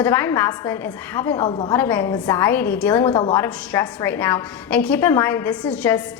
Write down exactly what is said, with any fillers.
The Divine Masculine is having a lot of anxiety, dealing with a lot of stress right now. And keep in mind, this is just